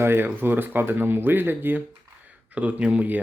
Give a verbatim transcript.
В розкладеному вигляді, що тут в ньому є.